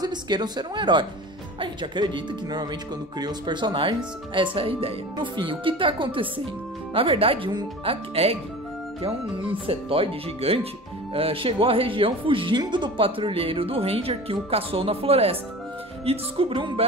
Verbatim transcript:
eles queiram ser um herói. A gente acredita que normalmente quando criam os personagens, essa é a ideia. No fim, o que está acontecendo? Na verdade, um egg, que é um insetoide gigante, uh, chegou à região fugindo do patrulheiro do Ranger que o caçou na floresta e descobriu um belo